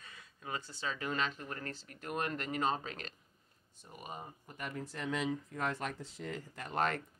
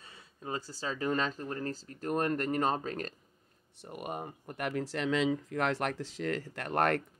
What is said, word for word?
and it looks to start doing actually what it needs to be doing, then, you know, I'll bring it. So, um, with that being said, man, if you guys like this shit, hit that like,